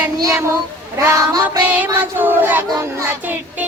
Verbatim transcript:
రామ ప్రేమ చూరకున్న చిట్టి